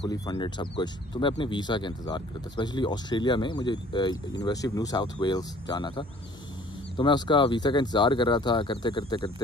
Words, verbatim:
Fully funded सब कुछ, तो मैं अपने वीज़ा का इंतज़ार कर रहा था। स्पेशली ऑस्ट्रेलिया में मुझे university of new south Wales जाना था, तो मैं उसका वीज़ा का इंतज़ार कर रहा था। करते करते करते